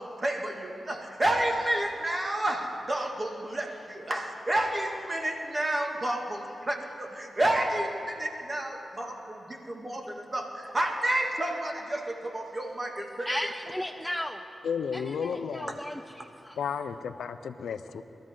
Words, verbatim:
favor you. Any minute now, God will bless you. Any minute now, God will bless you. Any minute now, God will give you more than enough. I need somebody just to come up your mic and say, any minute now. Any minute now, Lord Jesus. God is about to bless you.